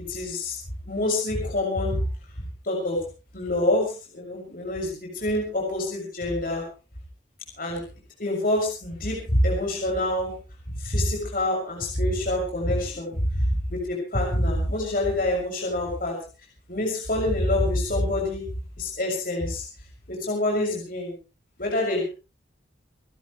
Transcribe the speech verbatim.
It is mostly common thought of love. You know, you know, it's between opposite gender, and it involves deep emotional, physical, and spiritual connection with a partner. Most especially that emotional part. It means falling in love with somebody's essence, with somebody's being, whether they